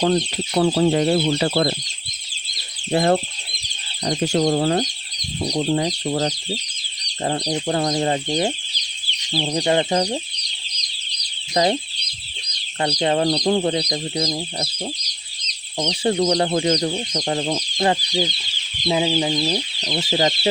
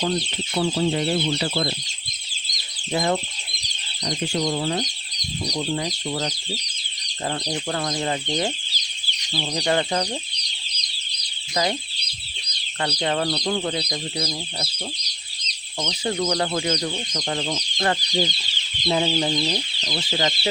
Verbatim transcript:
কোন ঠিক কোন কোন জায়গায় ভুলটা করেন। যাই হোক, আর কিছু বলবো না। গুড নাইট, শুভরাত্রি। কারণ এরপর আমাদের রাজ্যে মুরগি তাড়াতে হবে, তাই কালকে আবার নতুন করে একটা ভিডিও নিয়ে আসবো। অবশ্যই দুবেলা ভিডিও দেবো, সকাল এবং রাত্রের ম্যানেজমেন্ট নিয়ে। অবশ্যই রাত্রে